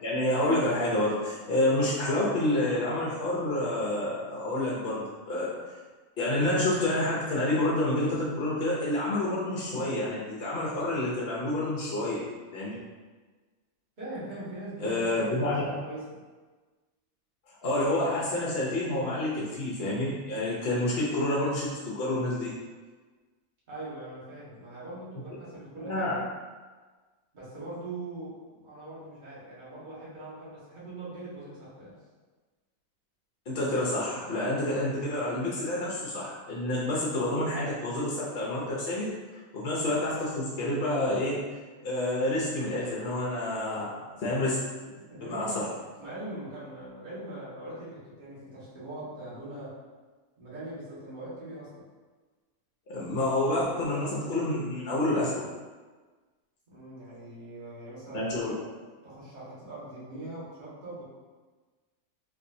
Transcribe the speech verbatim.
يعني هاقول لك على حاجة برضه، آآ مش حلاوة ال العمل الحُر هاقول لك برضه، آآ يعني اللي أنا شُفته يعني حد كان قريبي برضه لمّا جه فترة كورونا وكده، اللي عمله برضه مش شوية، يعني العمل الحُر اللي كانوا بيعملوه برضه مش شوية، فاهمني؟ فاهم، فاهم، في ناس بتعمل آآ حاجات بتاع بصراحة كويسة. آه، اللي هو قعد سَنة، سنتين هو معاه اللي يكفّيه، فاهمني؟ يعني كان مشكلة كورونا برضه شركة التُجّار والناس دي. أيوه، أيوه، أنا فاهم، ما هي برضه التجار كسبت كل حاجة. أنا بس برضه أنا برضه مش عارف، يعني أنا برضه أحب العمل الحُر بس أحب برضه حتة بسيط sometimes. أنت كده صح، لأ أنت كده أنت كده الميكس ده نَفْسه صح، إنّك بس تبقى ضامن حاجتك وظيفة ثابتة، مرتّب ثابت، وفي نَفْس الوقت عارف تدخل في career بقى إيه، آآ risk من الآخر، إن هو أنا فاهم risk أنت بمعنى أصح. برضه مجال الم كان مجال المقاولات اللي كنت بتعمل فيه تشطيبات بنا، المجال ما بيزود المقاولات كبير أصلا. ما هو بقى كُنّا بناخُد كُلّه من من أوله لآخره، امم يعني يعني مثلا كان شُغل تخش على حتة أرض تبنيها وتشطب.